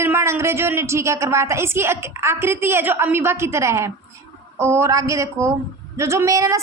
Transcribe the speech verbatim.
निर्माण अंग्रेजों ने ठीक है करवाया था। इसकी आकृति है जो अमीबा की तरह है। और आगे देखो जो जो मेन है ना